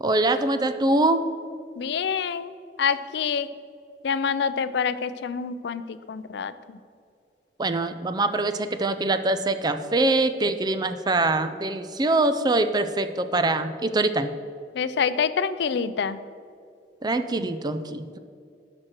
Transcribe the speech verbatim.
Hola, ¿cómo estás tú? Bien, aquí llamándote para que echemos un cuantico un rato. Bueno, vamos a aprovechar que tengo aquí la taza de café, que el clima está delicioso y perfecto para story time. Esa, ahí está ahí tranquilita. Tranquilito aquí.